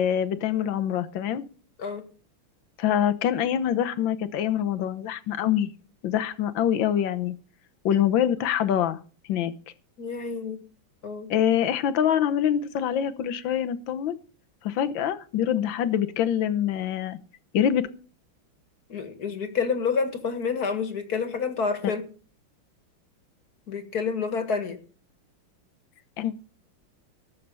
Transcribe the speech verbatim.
بتعمل عمرة، تمام. اه. فكان ايامها زحمة، كانت ايام رمضان زحمة قوي، زحمة قوي قوي يعني. والموبايل بتاعها ضاع هناك. يا عيني. اه. آه، احنا طبعا عمالين نتصل عليها كل شوية نطمن. ففجأة بيرد حد بيتكلم، آه، يا ريت بيتكلم. م- مش بيتكلم لغة انتوا فاهمينها او مش بيتكلم حاجة انتوا عارفينها؟ بيتكلم لغة تانية.